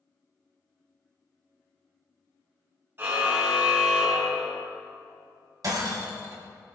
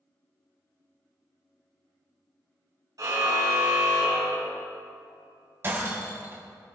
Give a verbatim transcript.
(no speech)